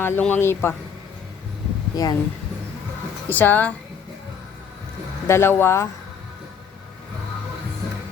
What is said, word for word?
Lungangi pa. Yan. Isa, dalawa,